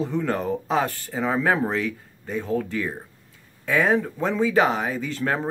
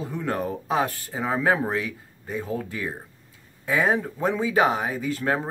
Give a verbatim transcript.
who know us and our memory they hold dear. And when we die, these memories